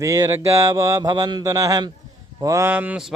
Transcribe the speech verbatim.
दीर्घावो भवन्तु नः। ओम